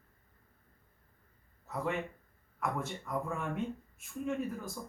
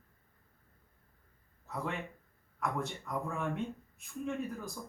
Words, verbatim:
과거에 아버지 아브라함이 흉년이 들어서